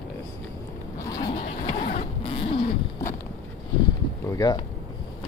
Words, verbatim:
What we got?